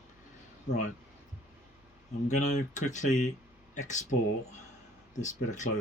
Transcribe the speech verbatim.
Right, I'm going to quickly export this bit of clothing.